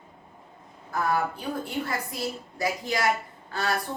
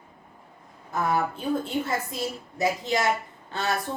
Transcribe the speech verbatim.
uh, you you have seen that here uh, so